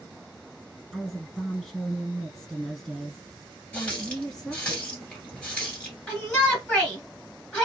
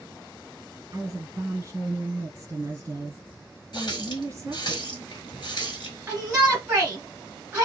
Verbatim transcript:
I was a bombshell in your midst in those days. Well, be yourself. I'm not afraid. I